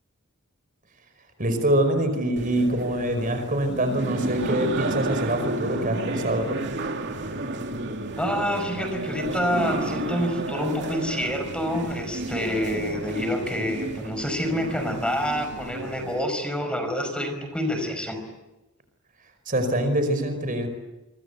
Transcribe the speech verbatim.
Listo, Dominic, y, y como venías comentando, no sé qué piensas hacer a futuro, qué has pensado. Ah, fíjate que ahorita siento mi futuro un poco incierto, este, debido a que pues, no sé si irme a Canadá, poner un negocio, la verdad estoy un poco indeciso. O sea, estás indeciso entre ir.